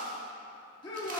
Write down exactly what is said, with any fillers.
(no speech)